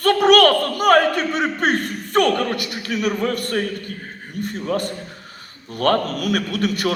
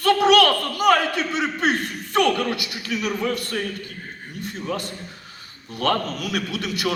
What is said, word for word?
Запросу, на, иди переписуй. Все, короче, чуть ли не рве все. Я такий, ніфіга собі. Ладно, ну не будемо чорт.